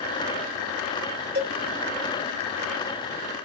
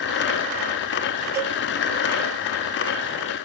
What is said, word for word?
(no speech)